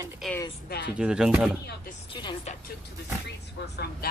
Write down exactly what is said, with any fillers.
is that many of the students that took to the streets were from that